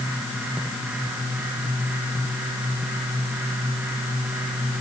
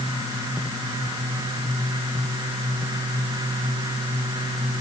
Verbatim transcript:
(no speech)